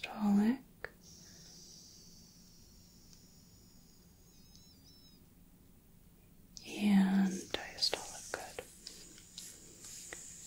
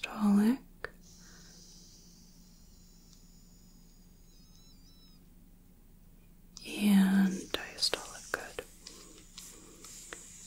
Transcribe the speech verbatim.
systolic, and diastolic. Good.